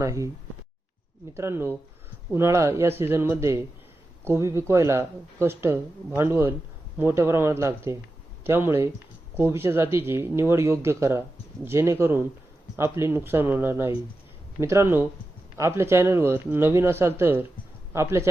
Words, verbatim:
नाही. मित्रांनो, उन्हाळा या सीझनमध्ये कोबी पिकवायला कष्ट, भांडवल मोठ्या प्रमाणात लागते. त्यामुळे कोबीच्या जातीची निवड योग्य करा, जेणेकरून आपले नुकसान होणार नाही. मित्रांनो, आपल्या चॅनलवर नवीन असाल तर आपल्या